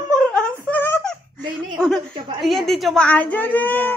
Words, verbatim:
Merasa. Nah, ini untuk cobaan. Iya, dicoba aja deh.